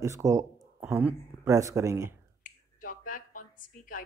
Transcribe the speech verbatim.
इसको हम प्रेस करेंगे।